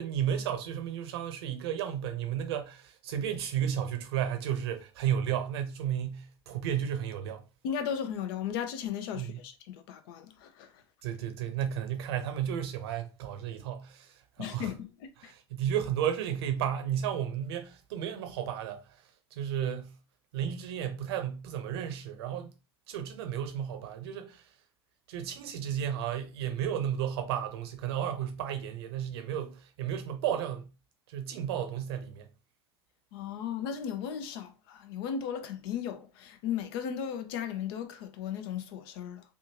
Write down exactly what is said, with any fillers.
你们小区说明就相当于是一个样本，你们那个随便取一个小区出来，它就是很有料，那说明普遍就是很有料。应该都是很有料，我们家之前的小区也是挺多八卦的。对对对，那可能就看来他们就是喜欢搞这一套，然后的确有很多事情可以扒。你像我们那边都没有什么好扒的，就是邻居之间也不太不怎么认识，然后就真的没有什么好扒，就是就是亲戚之间好像也没有那么多好扒的东西，可能偶尔会扒一点点，但是也没有也没有什么爆料，就是劲爆的东西在里面。哦，那是你问少了，你问多了肯定有，每个人都有家里面都有可多那种琐事儿了。